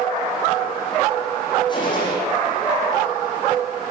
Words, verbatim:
(no speech)